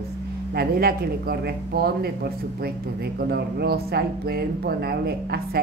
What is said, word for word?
La vela que le corresponde, por supuesto, es de color rosa y pueden ponerle aceite.